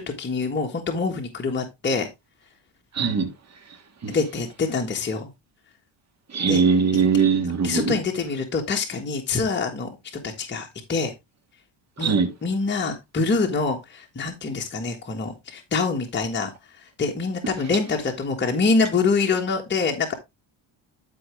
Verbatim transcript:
時にもうほんと毛布にくるまって、はい。で、寝てたんですよ。で、いへえ、なるで、ほど。外に出てみると確かにツアーの人たちがいて、みん、はい。みんなブルーの、なんていうんですかね、このダウンみたいな、で、みんな多分レンタルだと思うから、みんなブルー色ので、なんか